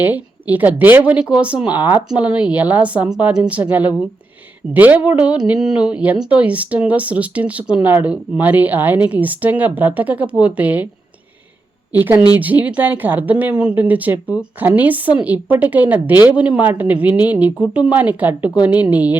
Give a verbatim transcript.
ఇక దేవుని కోసం ఆత్మలను ఎలా సంపాదించగలవు? దేవుడు నిన్ను ఎంతో ఇష్టంగా సృష్టించుకున్నాడు. మరి ఆయనకి ఇష్టంగా బ్రతకకపోతే ఇక నీ జీవితానికి అర్థమేముంటుంది చెప్పు? కనీసం ఇప్పటికైనా దేవుని మాటని విని నీ కుటుంబాన్ని కట్టుకొని నీ